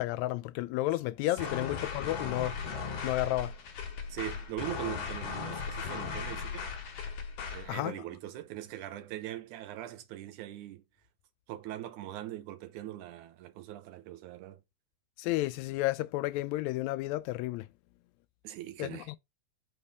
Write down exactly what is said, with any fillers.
agarraran, porque luego los metías y tenían mucho polvo y no, no agarraba. Sí, lo mismo con, con los que se hicieron en eran igualitos, ¿eh? Tenías que agarrar, ya, ya agarras experiencia ahí, soplando, acomodando y golpeteando la, la consola para que los agarrara. Sí, sí, sí, yo a ese pobre Game Boy le di una vida terrible. Sí, que no.